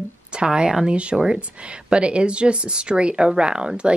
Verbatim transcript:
tie on these shorts, but it is just straight around. Like